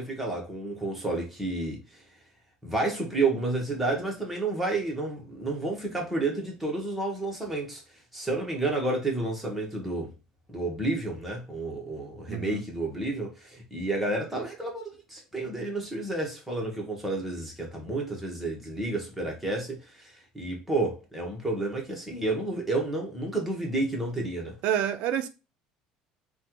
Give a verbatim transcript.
fica lá com um console que vai suprir algumas necessidades, mas também não vai, não, não vão ficar por dentro de todos os novos lançamentos. Se eu não me engano, agora teve o lançamento do, do Oblivion, né? O, o remake do Oblivion, e a galera tava reclamando do desempenho dele no Series S, falando que o console às vezes esquenta muito, às vezes ele desliga, superaquece. E, pô, é um problema que, assim, eu, não, eu não, nunca duvidei que não teria, né? É, era